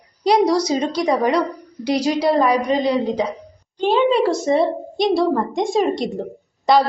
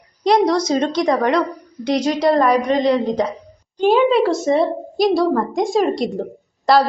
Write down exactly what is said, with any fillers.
ಎಂದು ಸಿಡುಕಿದವಳು ಡಿಜಿಟಲ್ ಲೈಬ್ರರಿಯಲ್ಲಿದೆ. ಹೇಳಬೇಕು ಸರ್ ಎಂದು ಮತ್ತೆ ಸಿಡುಕಿದ್ಲು. ತಾವು